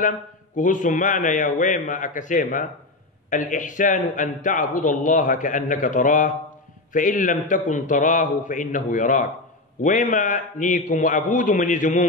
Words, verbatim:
kuhusu maana ya wema akasema, al-ihsanu an ta'budu Allah ka'annaka tarah fa in lam takun tarahu fa innahu yarak. Wema ni kumwabudu Mwenyezi Mungu